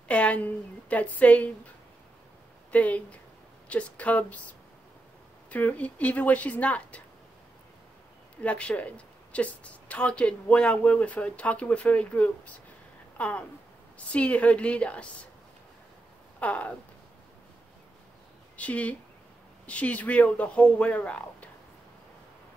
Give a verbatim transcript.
And that same thing just comes through e even when she's not lecturing. Just talking one-on-one with her, talking with her in groups, um, seeing her lead us. Uh, she, she's real the whole way around.